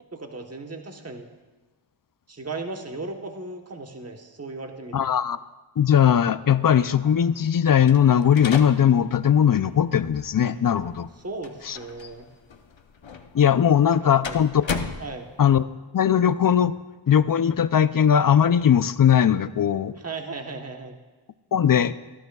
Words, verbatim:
とかとは全然確かに違いました。ヨーロッパ風かもしれないです。そう言われてみると。ああ、じゃあ、やっぱり植民地時代の名残が今でも建物に残ってるんですね。なるほど。そうですね。いや、もうなんか、本当、はい、あの、タイの旅行の、旅行に行った体験があまりにも少ないので、こう、はいはいはいはい。本で、